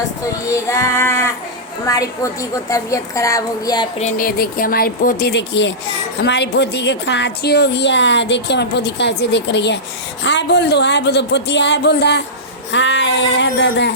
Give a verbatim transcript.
सोइएगा। हमारी पोती को तबीयत खराब हो गया है फ्रेंड। ये देखिए हमारी पोती, देखिए हमारी पोती के खांसी हो गया है। देखिए हमारी पोती कैसे देख रही है। हाय बोल दो, हाय बोल दो पोती, हाय बोल दा, हाय दादा।